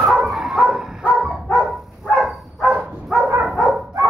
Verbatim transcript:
(no speech)